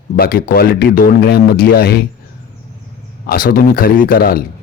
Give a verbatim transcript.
बाकी क्वालिटी दोन ग्रॅममधली आहे असं तुम्ही खरेदी कराल